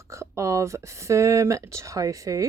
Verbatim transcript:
block of firm tofu.